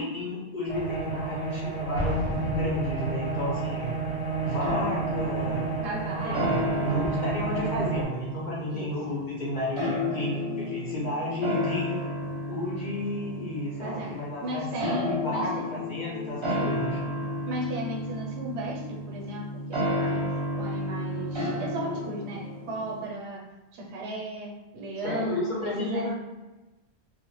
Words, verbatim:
E ele veio pra gente lá grande, né? Então, assim, vaca, é, não estaria onde fazenda. Então, pra mim, tem o veterinário de clínica de cidade e tem o de, sei lá, que vai na Mas tem, fazenda, mas vaca, tem. fazenda e tal, essas coisas. Mas tem a medicina silvestre, por exemplo, que é mais com animais exóticos, né? Cobra, jacaré, Certo, leão. isso pra mim Precisa. é